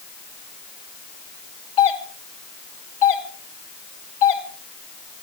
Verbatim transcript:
(no speech)